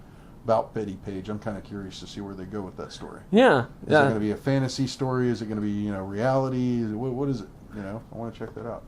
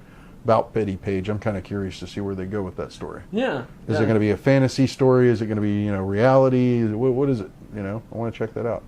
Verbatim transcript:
about Bettie Page. I'm kind of curious to see where they go with that story. Yeah. Is yeah. it going to be a fantasy story? Is it going to be, you know, reality? What, what is it? You know, I want to check that out.